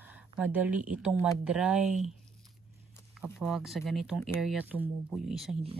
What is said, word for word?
madali itong madry kapag sa ganitong area tumubo. Yung isa hindi